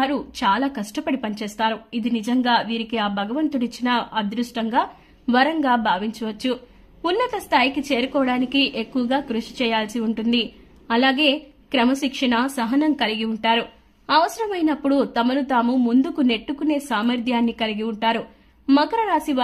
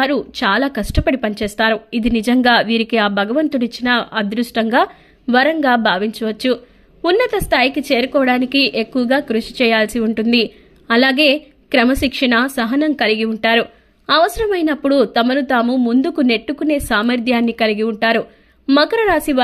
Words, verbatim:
వారు చాలా కష్టపడి పనిచేస్తారు. ఇది నిజంగా వీరికి ఆ భగవంతుడిచ్చిన అదృష్టంగా వరంగా భావించవచ్చు. ఉన్నత స్థాయికి చేరుకోవడానికి ఎక్కువగా కృషి చేయాల్సి ఉంటుంది. అలాగే క్రమశిక్షణ, సహనం కలిగి ఉంటారు. అవసరమైనప్పుడు తమను తాము ముందుకు నెట్టుకునే సామర్థ్యాన్ని కలిగి ఉంటారు. మకర రాశి